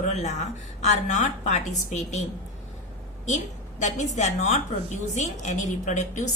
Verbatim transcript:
are not participating in, that means they are not producing any reproductive